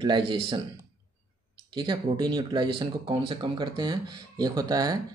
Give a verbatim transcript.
Utilisation, ठीक है। Protein utilisation को कौन से कम करते हैं, एक होता है